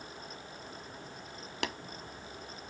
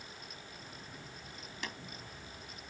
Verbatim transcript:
(no speech)